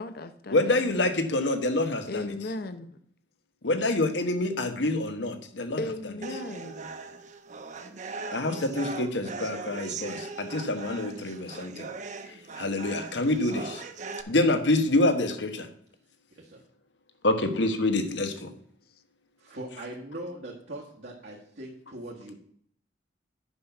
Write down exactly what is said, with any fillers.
Whether you like it or not, the Lord has done it. Amen. Whether your enemy agrees or not, the Lord has done it. I have certain scriptures. I think Psalm one oh three verse something. Hallelujah. Can we do this? Demna, please, do you have the scripture? Yes, sir. Okay, please read it. Let's go. For I know the thoughts that I think toward you.